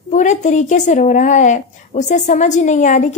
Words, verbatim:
पूरे तरीके से रो रहा है। उसे समझ ही नहीं आ रही कि